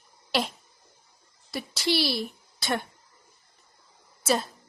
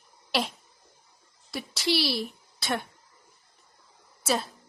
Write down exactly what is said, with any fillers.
e, the t, t, d,